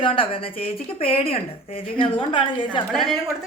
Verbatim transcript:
അതുകൊണ്ടാ ചേച്ചിക്ക് പേടിയുണ്ട് ചേച്ചിക്ക് അതുകൊണ്ടാണ് ചേച്ചി അപ്പഴേ കൊടുത്ത്